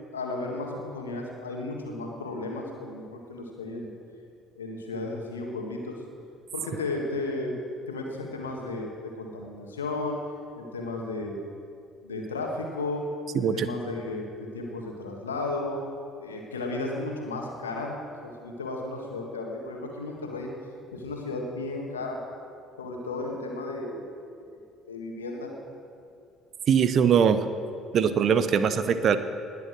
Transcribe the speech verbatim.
al haber más oportunidades hay muchos más problemas que a lo mejor que los que hay en, en ciudades así o pueblitos, porque te, te, te metes en temas de, de contaminación, en temas de, de tráfico, Sí, en mucho. temas de, de tiempos de traslado, eh, que la vida es mucho más cara. O sea, si tú te vas a una ciudad, por ejemplo aquí en Monterrey, es una ciudad bien cara, sobre todo en el tema de, de vivienda. Sí, es uno de los problemas que más afecta